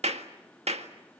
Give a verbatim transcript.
(no speech)